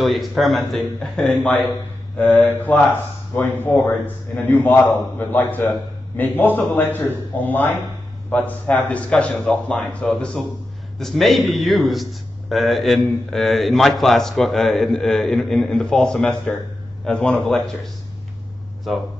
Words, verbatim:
experimenting in my uh, class going forwards in a new model. We'd like to make most of the lectures online, but have discussions offline. So this will, this may be used uh, in uh, in my class uh, in, uh, in in in the fall semester as one of the lectures. So.